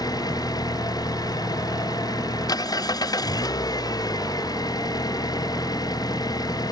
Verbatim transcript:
(no speech)